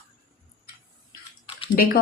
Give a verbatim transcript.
Decor